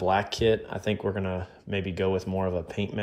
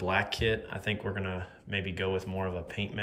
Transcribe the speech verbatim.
black kit. I think we're gonna maybe go with more of a paint